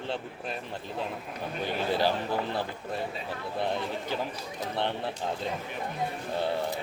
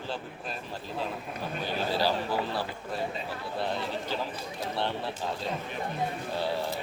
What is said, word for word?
അഭിപ്രായം നല്ലതാണ്. അപ്പോൾ ഇത് വരാൻ പോകുന്ന അഭിപ്രായം നല്ലതായിരിക്കണം എന്നാണ് ആഗ്രഹം.